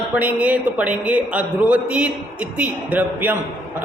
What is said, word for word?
पढ़ेंगे तो पढ़ेंगे अध्रुवतीत इति द्रव्यम।